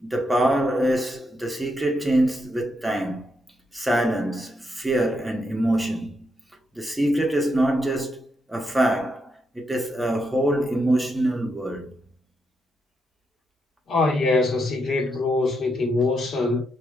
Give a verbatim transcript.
The power is the secret changes with time, silence, fear, and emotion. The secret is not just a fact, it is a whole emotional world. Ah, yes, a secret grows with emotion.